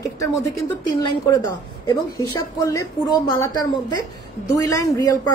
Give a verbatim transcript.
একটার মধ্যে কিন্তু তিন লাইন করে দেওয়া এবং হিসাব করলে পুরো মালাটার মধ্যে দুই লাইন রিয়েল